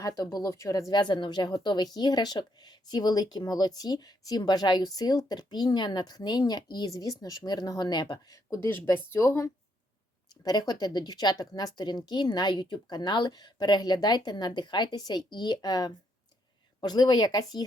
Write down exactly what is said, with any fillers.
Багато було вчора зв'язано вже готових іграшок. Всі великі молодці. Всім бажаю сил, терпіння, натхнення і, звісно ж, мирного неба. Куди ж без цього? Переходьте до дівчаток на сторінки, на ютуб канали, переглядайте, надихайтеся і, е, можливо, якась іграшка